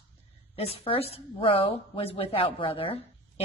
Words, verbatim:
This first row was without brother.